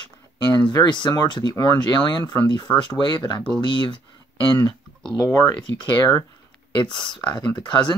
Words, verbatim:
and is very similar to the orange alien from the first wave, and I believe in lore, if you care, it's, I think, the cousin.